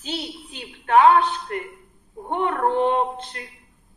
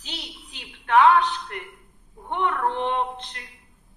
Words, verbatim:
Всі ці пташки – горобчик,